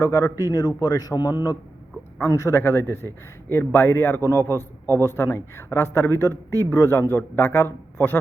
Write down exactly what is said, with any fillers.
কারো টিনের উপরে সামান্য অংশ দেখা যাইতেছে, এর বাইরে আর কোনো অবস্থা নাই। রাস্তার ভিতর তীব্র যানজট। ঢাকার প্রশাসন